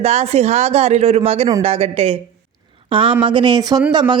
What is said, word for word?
ദാസി ഹാഗാറിൽ ഒരു മകനുണ്ടാകട്ടെ. ആ മകനെ സ്വന്തം മകൻ